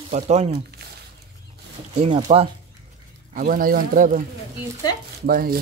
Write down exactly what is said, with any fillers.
para Toño y mi papá. Ah, bueno, iban tres. ¿Y usted? Vaya,